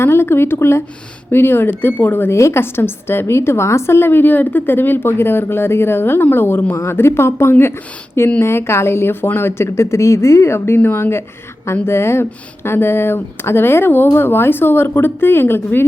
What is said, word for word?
சேனலுக்கு வீட்டுக்குள்ளே வீடியோ எடுத்து போடுவதே கஷ்டம் சிஸ்டர். வீட்டு வாசலில் வீடியோ எடுத்து தெருவில் போகிறவர்கள் வருகிறவர்கள் நம்மளை ஒரு மாதிரி பார்ப்பாங்க. என்ன காலையிலேயே ஃபோனை வச்சுக்கிட்டு தெரியுது அப்படின்னுவாங்க. அந்த அந்த அதை வேறு ஓவர் வாய்ஸ் ஓவர் கொடுத்து எங்களுக்கு வீடியோ